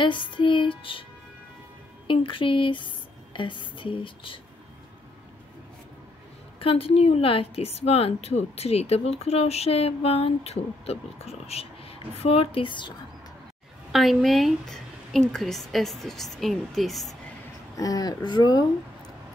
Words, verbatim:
stitch, increase a stitch. Continue like this, one, two, three double crochet, one, two double crochet for this round. I made increase stitches in this uh, row.